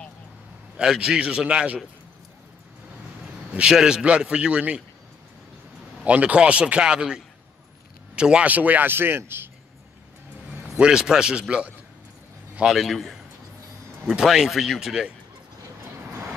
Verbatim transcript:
as Jesus of Nazareth, and shed his blood for you and me on the cross of Calvary to wash away our sins with his precious blood. Hallelujah. We're praying for you today.